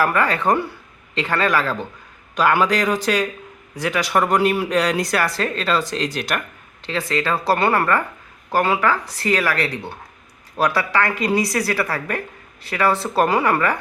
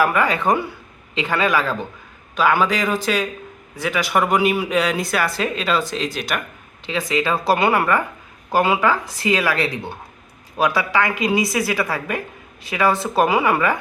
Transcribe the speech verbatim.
আমরা এখন এখানে লাগাবো। তো আমাদের হচ্ছে যেটা সর্বনিম্ন নিচে আছে এটা হচ্ছে এই যেটা, ঠিক আছে, এটা কমন, আমরা কমনটা সি এ লাগিয়ে দিব, অর্থাৎ ট্যাঙ্কির নিচে যেটা থাকবে সেটা হচ্ছে কমন আমরা